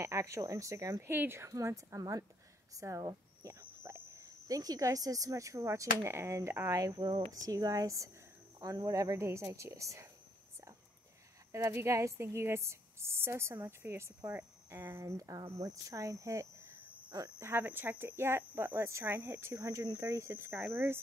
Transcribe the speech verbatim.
my actual Instagram page once a month. So yeah, but thank you guys so, so much for watching, and I will see you guys on whatever days I choose. So I love you guys. Thank you guys so so much for your support, and um, let's try and hit uh, haven't checked it yet, but let's try and hit two hundred thirty subscribers